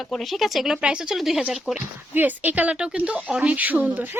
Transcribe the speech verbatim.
করে, ঠিক আছে। এগুলো প্রাইস হচ্ছে দুই হাজার করে। ভিউয়ার্স এই কালারটাও কিন্তু অনেক সুন্দর।